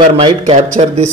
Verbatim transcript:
might capture this